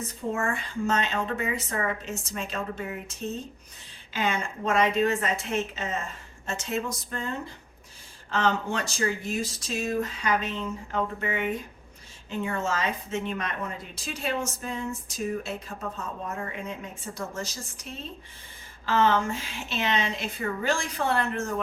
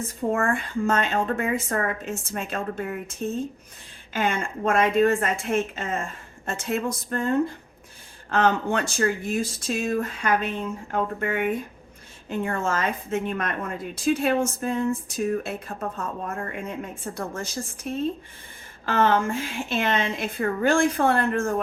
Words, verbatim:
For my elderberry syrup is to make elderberry tea, and what I do is I take a, a tablespoon. Um, once you're used to having elderberry in your life, then you might want to do two tablespoons to a cup of hot water, and it makes a delicious tea. Um, and if you're really feeling under the